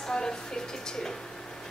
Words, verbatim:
out of fifty-two.